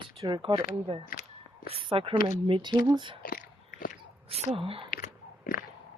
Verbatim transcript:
to record on the sacrament meetings. So